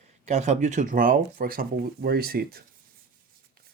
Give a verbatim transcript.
can help you to draw. For example, where is it?